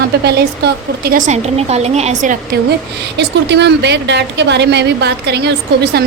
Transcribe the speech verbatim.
यहाँ पे पहले इसका कुर्ती का सेंटर निकालेंगे ऐसे रखते हुए। इस कुर्ती में हम बैक डार्ट के बारे में भी बात करेंगे, उसको भी समझ